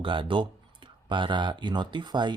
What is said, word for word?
abogado para i-notify